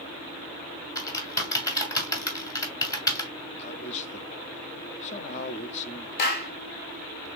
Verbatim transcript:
Somehow it seemed